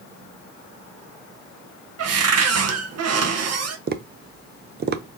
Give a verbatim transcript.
(no speech)